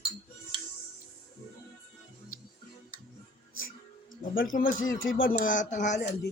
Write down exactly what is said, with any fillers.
Babalik naman si Siban mga tanghali. Andito.